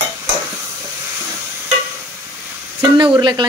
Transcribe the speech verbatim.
சின்ன உருளைக்கிழங்கு